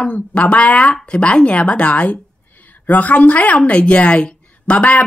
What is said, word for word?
bà ba thì bà ở nhà bà đợi, rồi không thấy ông này về, bà ba